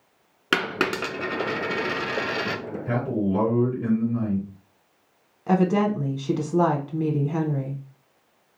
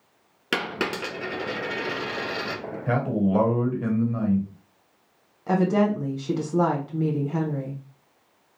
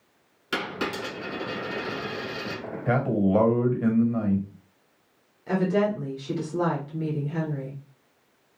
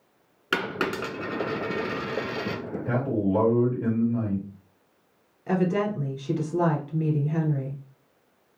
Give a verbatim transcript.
That will load in the night. Evidently, she disliked meeting Henry.